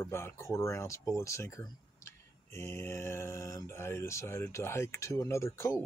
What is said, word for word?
about a quarter ounce bullet sinker, and I decided to hike to another cove.